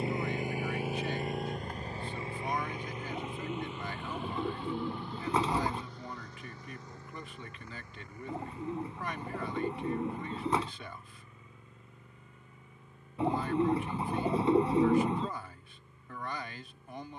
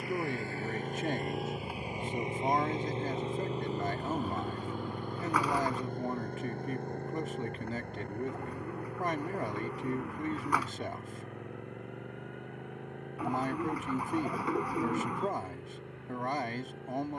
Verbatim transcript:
story is very changed so far as it has affected my own life and the lives of one or two people closely connected with me, primarily to please myself. My approaching fame, to her surprise, her eyes almost